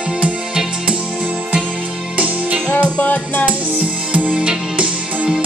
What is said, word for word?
Oh, but nice.